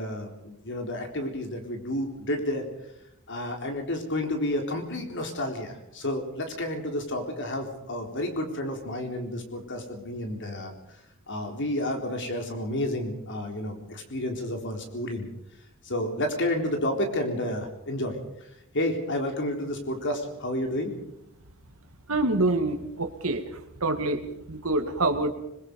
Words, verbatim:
uh, you know, the activities that we do did there, uh, and it is going to be a complete nostalgia. So let's get into this topic. I have a very good friend of mine in this podcast with me, and uh, uh, we are going to share some amazing, uh, you know, experiences of our schooling. So let's get into the topic and uh, enjoy. Hey, I welcome you to this podcast. How are you doing? I'm doing okay, totally good. How about